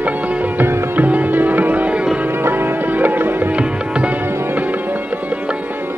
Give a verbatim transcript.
(no speech)